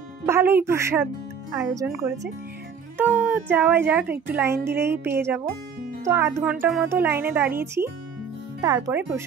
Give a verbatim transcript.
ভালোই প্রসাদ আয়োজন করেছে। তো যাওয়া যাক, একটু লাইন দিলেই পেয়ে যাব। তো আধ ঘন্টার মতো লাইনে দাঁড়িয়েছি, তারপরে প্রসাদ